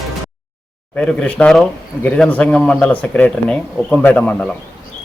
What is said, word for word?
పేరు కృష్ణారావు, గిరిజన సంఘం మండల సెక్రటరీని, ఉక్కంపేట మండలం.